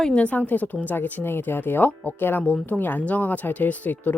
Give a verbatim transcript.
있는 상태에서 동작이 진행이 돼야 돼요. 어깨랑 몸통이 안정화가 잘 될 수 있도록